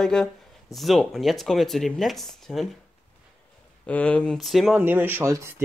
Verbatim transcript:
So, und jetzt kommen wir zu dem letzten ähm, Zimmer, nämlich halt